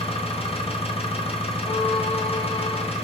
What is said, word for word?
(no speech)